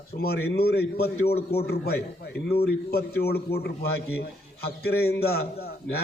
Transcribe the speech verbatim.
ಸುಮಾರು ಇನ್ನೂರ ಇಪ್ಪತ್ತೇಳು ಕೋಟಿ ರೂಪಾಯಿ ಇನ್ನೂರ ಇಪ್ಪತ್ತೇಳು ಕೋಟಿ ರೂಪಾಯಿ ಹಾಕಿ ಅಕ್ಕರೆಯಿಂದ